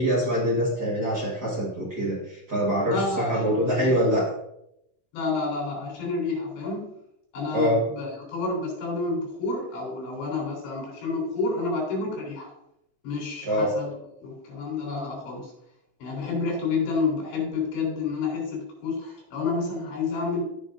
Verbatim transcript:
هي أسماء دي الناس تعملها عشان حسد وكده، فأنا ما أعرفش لا لا الصراحة الموضوع ده حقيقي والّا لأ. لا لا لا لا عشان الريحة فاهم. انا آه. ب- يعتبر بستخدم البخور، او لو انا مثلا بشم بخور انا بعتبره كريحة، مش آه. حسد والكلام ده، لا لا خالص. يعني بحب ريحته جدا، وبحب بجد ان انا احس بطقوس. لو انا مثلا عايز اعمل